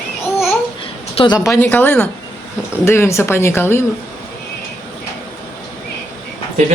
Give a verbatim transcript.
Хто там, пані Калина? Дивимося пані Калину.